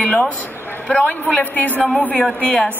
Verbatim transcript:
Πρώην βουλευτής νομού Βιωτίας